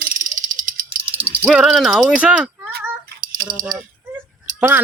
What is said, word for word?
Uy, ara na naong isa. Ara, ara.